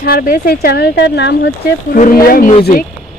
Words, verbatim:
ছাড়বে সেই চ্যানেলটার নাম হচ্ছে পুরুলিয়া মিউজিক।